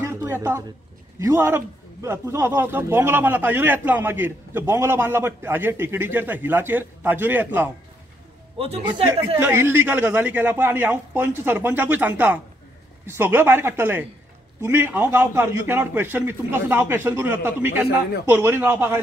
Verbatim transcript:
मागीर तूं येता यू आर तुजो असो बंगलो बांदला ताजेरूय येतलो हांव मागीर बंगलो बांदला बट हाजेर टेकडीचेर त्या हिलाचेर ताजेरूय येतलो हांव इतल्यो इल्लीगल गजाली केल्या पळय आनी हांव पंच सरपंचाकूय सांगता सगळें भायर काडटले तुम्ही हांव गांवकार यू कॅनॉट क्वेश्चन मी तुमकां सुद्दां हांव क्वेश्चन करूं शकता तुम्ही केन्ना पर्वरीन रावपाक